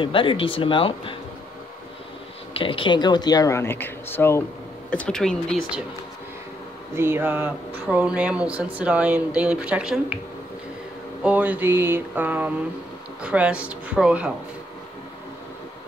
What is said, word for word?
better decent amount. Okay, I can't go with the ironic, so it's between these two. The uh, Pronamel Sensodyne Daily Protection, or the um, Crest Pro Health.